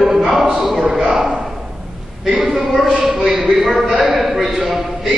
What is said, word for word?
would know the Word of God. He was the worship leader. We heard David preach on. He